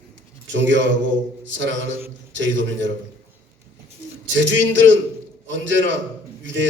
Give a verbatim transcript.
존경하고 사랑하는 제주도민 여러분, 제주인들은 언제나 위대한